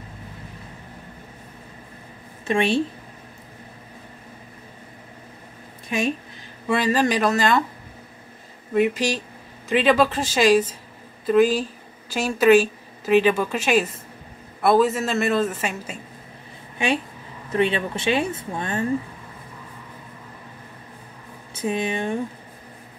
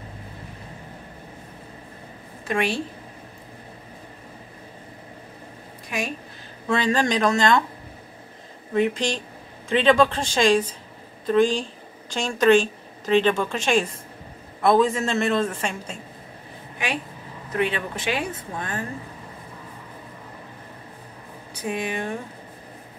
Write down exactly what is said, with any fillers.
three. Okay, we're in the middle now. Repeat three double crochets, three, chain three, three double crochets. Always in the middle is the same thing. Okay, three double crochets, one, two,